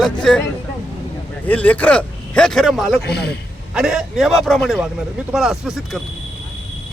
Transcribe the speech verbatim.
हे लेकरं हे खरे मालक होणार आहेत आणि नियमाप्रमाणे वागणार. मी तुम्हाला आश्वासित करतो